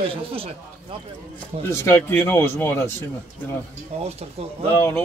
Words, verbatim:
Slušaj, kako je nož mora svima. Da, on